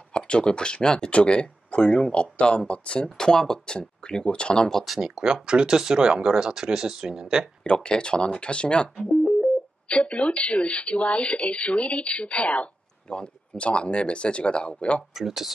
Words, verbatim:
앞쪽을 보시면 이쪽에 볼륨 업다운 버튼, 통화 버튼, 그리고 전원 버튼이 있고요. 블루투스로 연결해서 들으실 수 있는데 이렇게 전원을 켜시면 The Bluetooth device is ready to pair. 이런 음성 안내 메시지가 나오고요. 블루투스